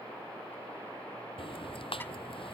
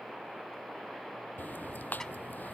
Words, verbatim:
(no speech)